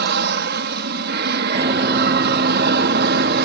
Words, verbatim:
(no speech)